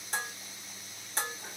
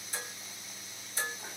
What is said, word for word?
(no speech)